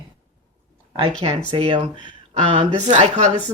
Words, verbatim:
I can't say them. Um, this is I call this